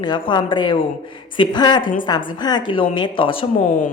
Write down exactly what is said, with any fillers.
เหนือความเร็ว สิบห้าถึงสามสิบห้า กิโลเมตรต่อชั่วโมง